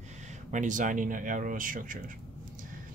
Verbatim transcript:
when designing an aerostructure.